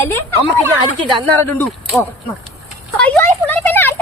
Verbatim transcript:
അമ്മക്ക് അടിച്ചിട്ട് അന്നാറുണ്ടു. ഓ അയ്യോ